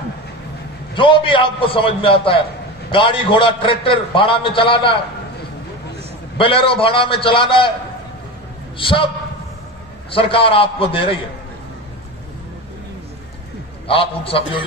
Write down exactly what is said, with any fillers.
जो भी आपको समझ में आता है, गाड़ी घोड़ा ट्रैक्टर भाड़ा में चलाना है, बोलेरो भाड़ा में चलाना है, सब सरकार आपको दे रही है। आप उन सब